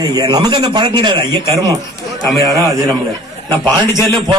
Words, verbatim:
நமக்கு அந்த பழக்கம் கிடையாது. ஐயா கருமம் நம்ம யாரோ அது நமக்கு நான் பாண்டிச்சேரியில